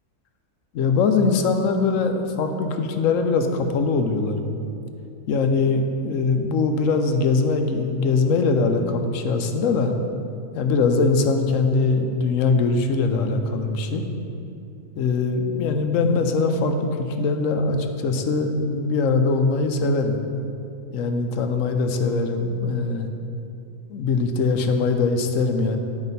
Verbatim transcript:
Ya bazı insanlar böyle farklı kültürlere biraz kapalı oluyorlar. Yani e, bu biraz gezme gezmeyle de alakalı bir şey aslında da. Yani biraz da insanın kendi dünya görüşüyle de alakalı bir şey. E, Yani ben mesela farklı kültürlerle açıkçası bir arada olmayı severim. Yani tanımayı da severim. E, birlikte yaşamayı da isterim yani.